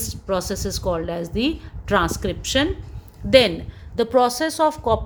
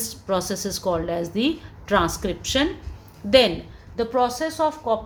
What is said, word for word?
process is called as the transcription. Then the process of copy